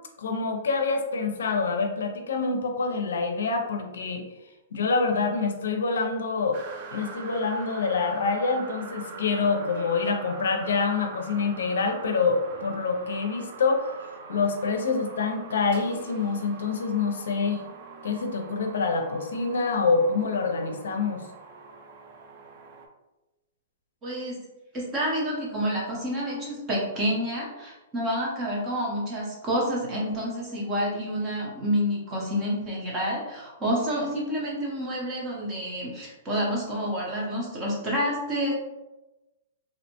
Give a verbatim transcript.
¿Cómo qué habías pensado? A ver, platícame un poco de la idea porque yo la verdad me estoy volando, me estoy volando de la raya, entonces quiero como ir a comprar ya una cocina integral, pero por lo que he visto, los precios están carísimos, entonces no sé qué se te ocurre para la cocina o cómo la organizamos. Pues estaba viendo que como la cocina de hecho es pequeña, no van a caber como muchas cosas, entonces igual y una mini cocina integral o so- simplemente un mueble donde podamos como guardar nuestros trastes